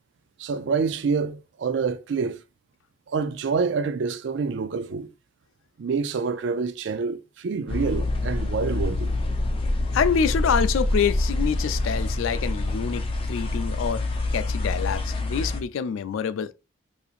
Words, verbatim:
surprise fear on a cliff, or joy at a discovering local food makes our travel channel feel real and wild worthy. And we should also create signature styles like an unique greeting or catchy dialogues. These become memorable